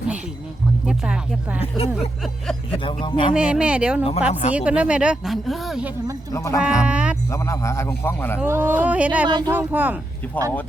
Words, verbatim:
อย่าปากอย่าปากแม่แม่แม่เดี๋ยวหนูปรับสีก่อนเด้อแม่เด้อนั่นเออเฮ็ดให้มันจุ๊บปาดแล้วมานั่งหาแล้วมานั่งหาไอ้พงคล้องมาล่ะโอ้เฮ็ดไอ้พงคล้องพร้อมที่พ่อ